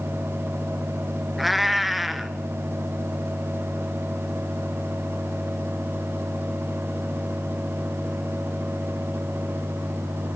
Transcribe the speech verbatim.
(no speech)